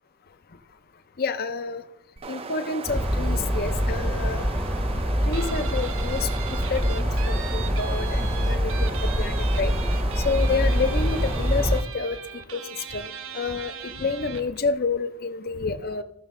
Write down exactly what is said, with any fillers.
Yeah, uh, importance of trees. Yes, uh, trees are the most gifted ones from both God and humanity of the planet, right? So they are living the pillars of the Earth's ecosystem. Uh, it playing a major role in the uh,